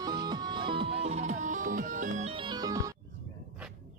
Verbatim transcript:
(no speech)